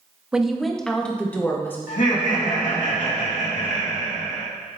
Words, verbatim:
When he went out of the door was